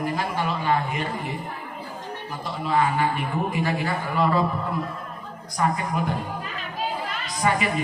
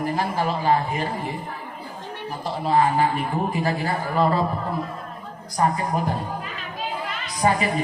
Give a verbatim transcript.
Dengan kalau lahir nih, atau no anak niku kira-kira loro sakit boten, sakit